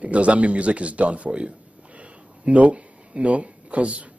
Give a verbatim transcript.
Does that mean music is done for you? No, no, because